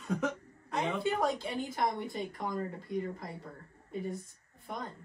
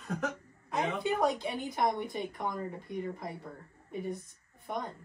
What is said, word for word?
I yeah. feel like anytime we take Connor to Peter Piper, it is fun.